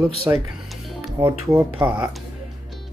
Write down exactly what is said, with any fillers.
Looks like all tore apart.